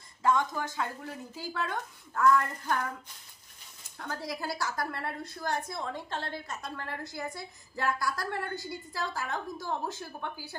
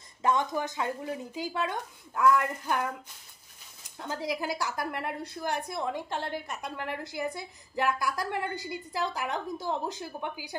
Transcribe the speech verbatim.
দাওয়াত হওয়ার শাড়িগুলো নিতেই পারো। আর আমাদের এখানে কাতান বেনারসিও আছে, অনেক কালারের কাতান বেনারসি আছে। যারা কাতান বেনারসি নিতে চাও তারাও কিন্তু অবশ্যই গোপা ক্রিয়েশন